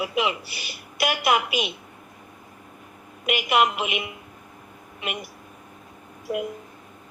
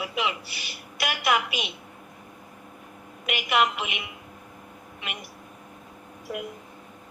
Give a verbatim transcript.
betul. Tetapi mereka boleh menjalani